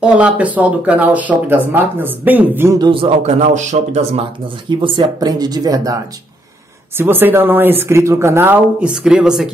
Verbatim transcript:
Olá pessoal do canal Shop das Máquinas, bem-vindos ao canal Shop das Máquinas, aqui você aprende de verdade. Se você ainda não é inscrito no canal, inscreva-se aqui